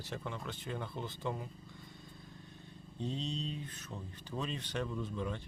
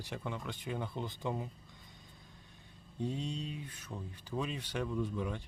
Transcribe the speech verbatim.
Як вона працює на холостому. І що, і в теорії все буду збирати.